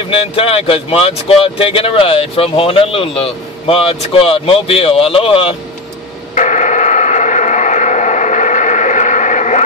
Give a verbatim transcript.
Evening time, because Mod Squad taking a ride from Honolulu. Mod Squad, Mobile, aloha.